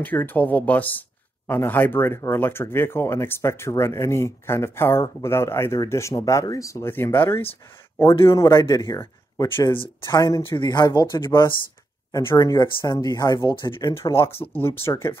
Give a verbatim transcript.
to your twelve volt bus on a hybrid or electric vehicle and expect to run any kind of power without either additional batteries, lithium batteries, or doing what I did here, which is tying into the high voltage bus, ensuring you extend the high voltage interlock loop circuit